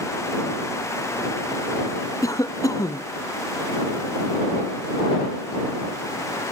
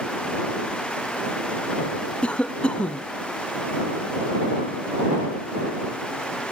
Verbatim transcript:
(no speech)